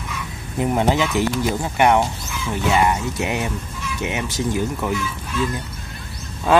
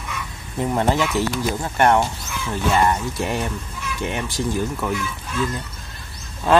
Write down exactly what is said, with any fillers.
nhưng mà nó giá trị dinh dưỡng nó cao, người già với trẻ em, trẻ em sinh dưỡng còi dinh nha.